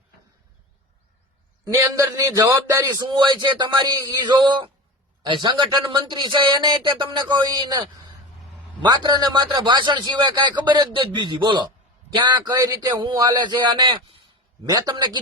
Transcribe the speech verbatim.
ની અંદરની જવાબદારી શું હોય છે તમારી ઈ જોવો. સંગઠન મંત્રી છે એને તે તમને કોઈ માત્ર ને માત્ર ભાષણ સિવાય કઈ ખબર જ નથી બીજી. બોલો ક્યાં કઈ રીતે હું હાલે છે. અને મેં તમને